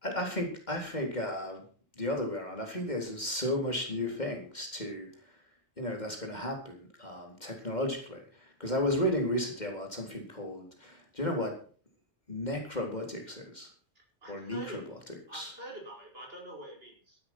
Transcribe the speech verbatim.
I, I think I think uh, the other way around. I think there's so much new things to, you know, that's going to happen um, technologically. Because I was reading recently about something called, do you know what necrobotics is, or necrobotics? I've heard about it, but I don't know what it means.